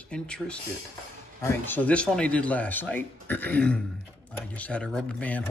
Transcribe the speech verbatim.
interested. All right, so this one I did last night. I just had a rubber band